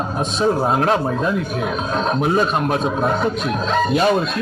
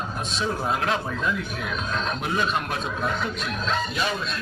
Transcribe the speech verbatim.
अस्सल रांगडा मैदानी खेळ मल्लखांबाचं प्रात्यक्षिक यावर्षी